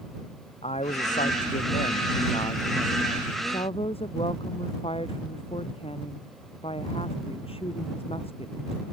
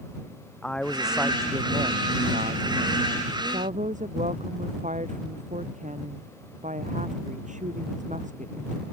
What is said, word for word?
I was excited to get there. Salvos of welcome were fired from the fourth cannon by a half-breed shooting his musket into